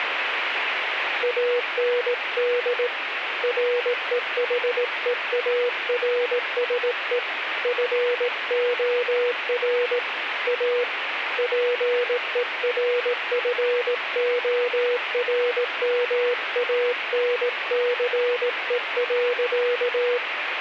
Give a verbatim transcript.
(no speech)